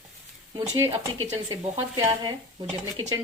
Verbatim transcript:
मुझे अपने किचन से बहुत प्यार है, मुझे अपने किचन